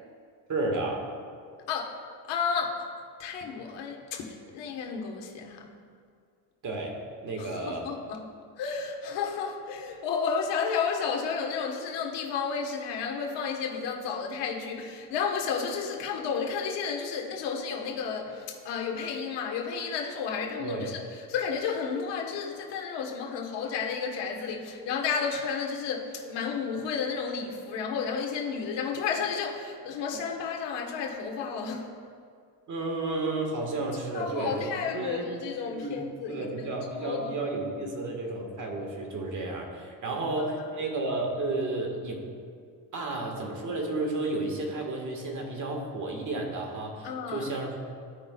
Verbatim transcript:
是的。哦啊，泰国哎，那应该很狗血哈。对，那个。我我想起来，我小时候有那种就是那种地方卫视台，然后会放一些比较早的泰剧，然后我小时候就是看不懂，我就看那些人就是那时候是有那个呃有配音嘛，有配音的，但是我还是看不懂，就是就感觉就很乱，就是在在那种什么很豪宅的一个宅子里，然后大家都穿的就是蛮舞会的那种礼服，然后然后一些女的，然后突然上去就什么扇巴掌啊、拽头发了。嗯，好像是对，好泰国就是这种片子，对，比较比较比较有意思的这种泰国剧就是这样。然后那个呃也啊，怎么说呢？就是说有一些泰国剧现在比较火一点的哈，就像